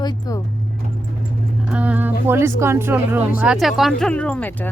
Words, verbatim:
ওই তো police control room, আচ্ছা কন্ট্রোল রুম এটা।